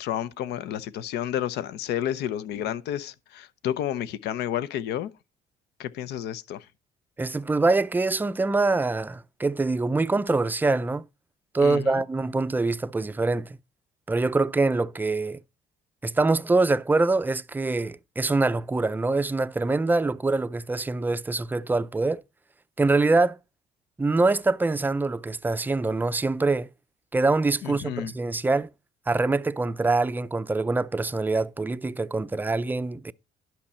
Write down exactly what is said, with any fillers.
Trump, como la situación de los aranceles y los migrantes. Tú como mexicano igual que yo, ¿qué piensas de esto? Este, pues vaya que es un tema, ¿qué te digo? Muy controversial, ¿no? Todos Ujú. dan un punto de vista pues diferente. Pero yo creo que en lo que estamos todos de acuerdo es que es una locura, ¿no? Es una tremenda locura lo que está haciendo este sujeto al poder, que en realidad no está pensando lo que está haciendo, ¿no? Siempre que da un discurso Ujú. presidencial, arremete contra alguien, contra alguna personalidad política, contra alguien